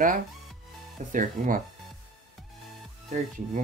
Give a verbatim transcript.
Tá certo, vamos lá. Certinho, vamos